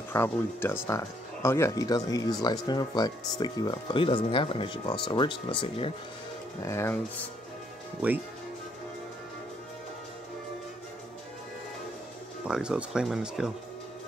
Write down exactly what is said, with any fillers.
probably does not. Oh yeah, he doesn't. He uses Light Spin Reflect, Sticky Well. So he doesn't have Energy Ball. So we're just gonna sit here and wait. Body Slow's claiming the skill.